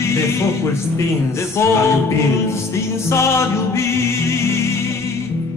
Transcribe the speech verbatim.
de focul stins, de focul stins al iubirii.